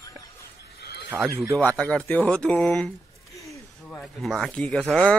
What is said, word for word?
क्या झूठे बातें करते हो तुम, माँ की कसम।